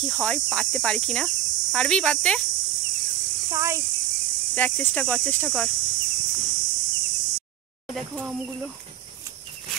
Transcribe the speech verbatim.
কি হয়, পারতে পারি কিনা। পারবি পারতে? তাই দেখ, চেষ্টা কর চেষ্টা কর। দেখো আমগুলো